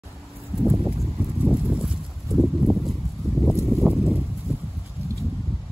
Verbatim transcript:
(no speech)